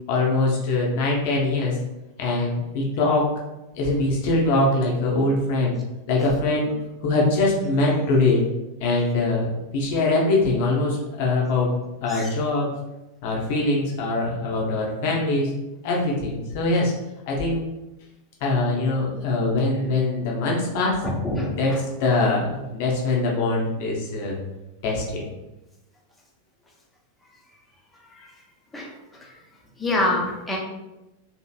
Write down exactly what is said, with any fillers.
almost uh, nine ten years, and we talk is we still talk like a old friend, like a friend who have just met today. And uh, we share everything almost uh, about our jobs, our feelings, our about our families, everything. So yes, I think uh, you know uh, when when the months pass, that's the that's when the bond is uh, tested. Yeah,